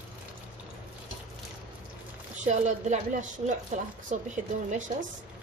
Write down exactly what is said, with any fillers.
insha Allah dalac bilaash nooc kale ah ka soo bixi doon meeshaas